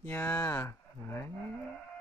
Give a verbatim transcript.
nha. Đấy.